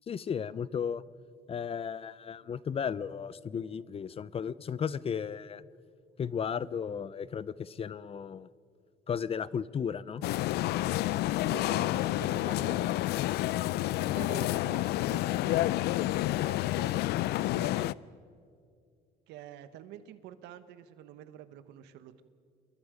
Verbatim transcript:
Sì, sì, è molto, è molto bello Studio Ghibli, sono cose, son cose che, che guardo e credo che siano cose della cultura, no? Yeah, sure. Che è talmente importante che secondo me dovrebbero conoscerlo tutti.